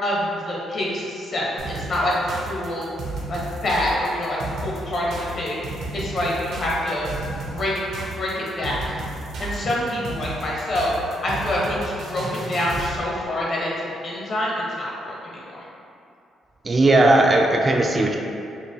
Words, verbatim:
of the pig's set. It's not like a full like bag, you know, like a full part of the pig. It's like you have to break break it down. And some people, like myself, I feel like once you broke it down so far that it's an enzyme, it's not pork anymore. Yeah, I, I kind of see what